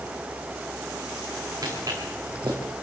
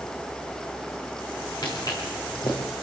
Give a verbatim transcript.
(no speech)